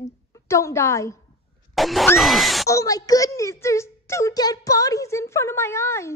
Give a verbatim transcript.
Don't die. Oh my goodness, there's two dead bodies in front of my eyes.